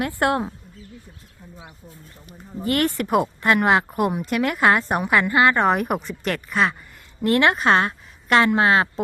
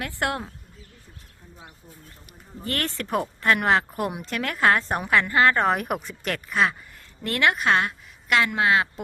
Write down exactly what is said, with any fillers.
แม่ส้มยี่สิบหกธันวาคมใช่ไหมคะสองพันห้าร้อยหกสิบเจ็ดค่ะนี้นะคะการมา